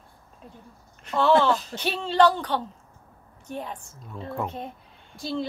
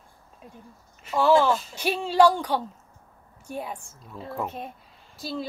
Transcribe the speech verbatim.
I don't know. Oh, King Long Kong. Yes. Long Kong. Okay. King